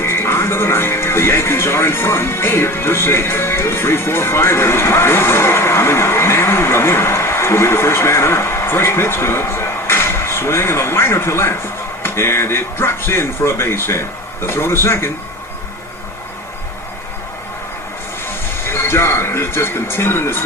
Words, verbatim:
On to the ninth. The Yankees are in front, eight to six. The three four fivers coming up. Manny Ramirez will be the first man up. First pitch good. Swing and a liner to left. And it drops in for a base hit. The throw to second. John, he's just continuing to